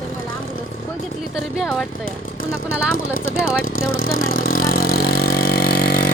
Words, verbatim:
वाटतं मला ॲम्ब्युलन्स बघितली तरी भ्या वाटतं या. पुन्हा कुणाला ॲम्ब्युलन्सचं भ्या वाटतं तेवढं कमेंटमध्ये सांगा मला.